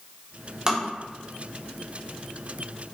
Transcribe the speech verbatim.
(no speech)